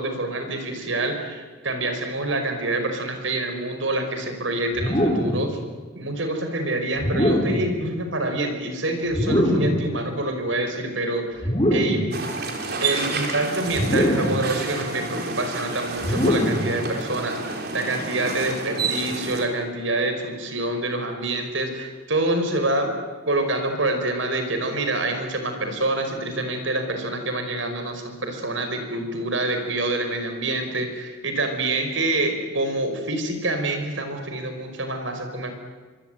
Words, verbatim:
de forma artificial, cambiásemos la cantidad de personas que hay en el mundo, las que se proyecten en un futuro, muchas cosas cambiarían, pero yo diría incluso que para bien, y sé que suena muy antihumano por lo que voy a decir, pero hey, el impacto ambiental está poderoso que nos preocupa, se nota mucho por la cantidad de personas, la cantidad de desperdicio, la cantidad de destrucción de los ambientes, todo eso se va colocando por el tema de que no, mira, hay muchas más personas y tristemente las personas que van llegando no son personas de cultura, de cuidado del medio ambiente, y también que como físicamente estamos teniendo mucha más masa